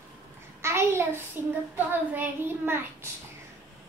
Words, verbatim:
I love Singapore very much.